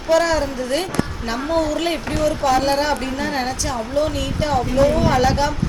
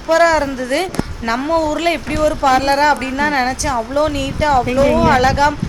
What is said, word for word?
சூப்பராக இருந்தது. நம்ம ஊரில் இப்படி ஒரு பார்லரா அப்படின்னு தான் நினச்சேன். அவ்வளோ நீட்டாக அவ்வளோ அழகாக